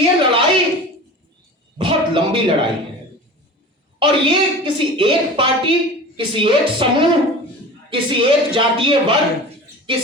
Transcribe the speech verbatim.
ये लड़ाई बहुत लंबी लड़ाई है और ये किसी एक पार्टी, किसी एक समूह, किसी एक जातीय वर्ग